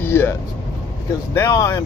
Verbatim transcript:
yet, because now I am